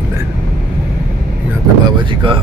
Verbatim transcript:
यहाँ पे बाबा जी का